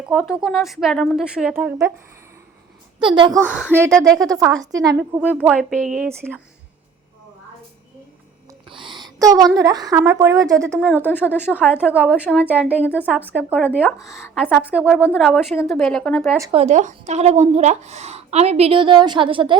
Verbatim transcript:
কতক্ষণ আর বেড়ার মধ্যে শুয়ে থাকবে। তো দেখো এটা দেখে তো ফার্স্ট দিন আমি খুবই ভয় পেয়ে গিয়েছিলাম। তো বন্ধুরা, আমার পরিবার যদি তোমরা নতুন সদস্য হয়ে থাকো অবশ্যই আমার চ্যানেলটা কিন্তু সাবস্ক্রাইব করে দিও। আর সাবস্ক্রাইব করে বন্ধুরা অবশ্যই কিন্তু বেল আইকনে প্রেস করে দিও। তাহলে বন্ধুরা আমি ভিডিও দেওয়ার সাথে সাথে